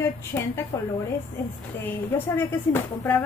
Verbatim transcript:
ochenta colores. Este, yo sabía que si me compraba